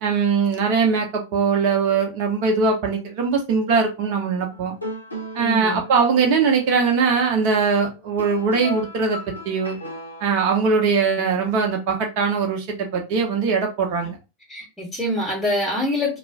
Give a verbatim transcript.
அம் நெறைய மேக்கப்போ இல்ல ஒ ரொம்ப இதுவா பண்ணிக்க ரொம்ப சிம்பிளா இருக்கும்னு நம்ம நெனப்போம். அ ம்ஹ்ம். அப்ப அவங்க என்ன நெனைக்கிறாங்கன்னா, அந்த உ உடை உடுத்துறத பத்தியோ, அ அவங்களுடைய ரொம்ப அந்த பகட்டான ஒரு விஷயத்த பத்தியே வந்து எடை போடுறாங்க. நிச்சயமா. அந்த ஆங்கிலத்